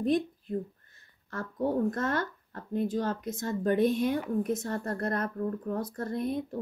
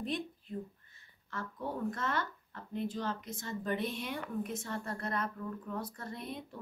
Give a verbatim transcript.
With you. आपको उनका, अपने जो आपके साथ बड़े हैं उनके साथ अगर आप रोड क्रॉस कर रहे हैं तो